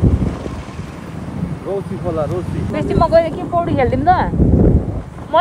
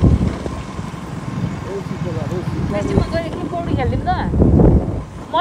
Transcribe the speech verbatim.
Rossi खोला Rossi म गएर के पौडी खेल्दिम त